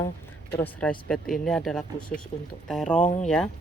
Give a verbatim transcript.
Terus rice bed ini adalah khusus untuk terong ya.